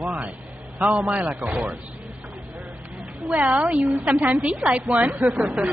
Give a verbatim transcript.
Why? How am I like a horse? Well, you sometimes eat like one.